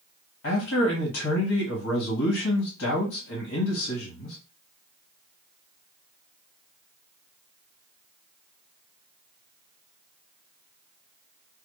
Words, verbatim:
After an eternity of resolutions, doubts, and indecisions,